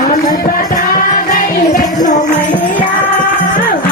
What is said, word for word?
(no speech)